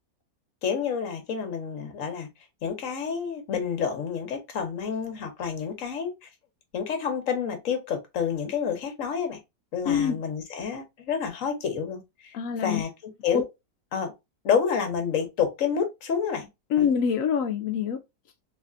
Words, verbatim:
Kiểu như là, khi mà mình, ờ, gọi là, những cái bình luận, những cái comment hoặc là những cái những cái thông tin mà tiêu cực từ những cái người khác nói á bạn, là Ừm. mình sẽ rất là khó chịu luôn. À, là Và cái kiểu ờ, đúng rồi, là mình bị tụt cái mood xuống á bạn. Ờ. Ừm, mình hiểu rồi, mình hiểu.